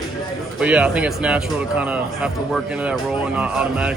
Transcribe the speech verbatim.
But yeah, I think it's natural to kind of have to work into that role and not automatically